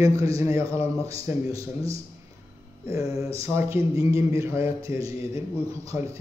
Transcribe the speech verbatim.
Güven krizine yakalanmak istemiyorsanız e, sakin, dingin bir hayat tercih edin. Uyku kalitesi